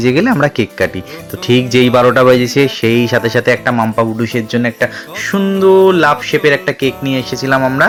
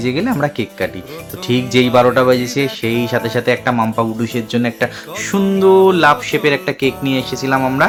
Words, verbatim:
বেজে গেলে আমরা কেক কাটি। তো ঠিক যেই বারোটা বেজেছে সেই সাথে সাথে একটা মাম্পা গুডুসের জন্য একটা সুন্দর লাভ শেপের একটা কেক নিয়ে এসেছিলাম আমরা।